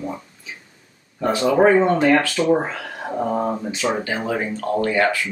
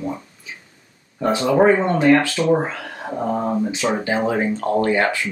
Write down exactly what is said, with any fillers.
one. Uh, so I've already went on the App Store um, and started downloading all the apps from